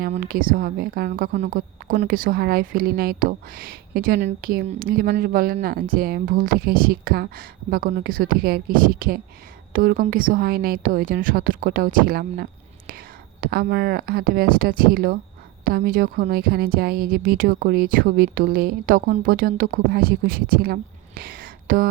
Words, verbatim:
এমন কিছু হবে, কারণ কখনো কোনো কিছু হারাই ফেলি নাই তো। এই জন্য কি যে মানুষ বলে না যে ভুল থেকে শিক্ষা বা কোনো কিছু থেকে আর কি শিখে, তো ওরকম কিছু হয় নাই তো এই জন্য সতর্কটাও ছিলাম না। তো আমার হাতে ব্যাচটা ছিল, তো আমি যখন ওইখানে যাই এই যে ভিডিও করি ছবি তুলে তখন পর্যন্ত খুব হাসি খুশি ছিলাম। তো